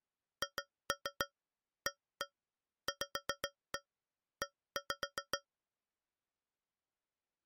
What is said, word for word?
(no speech)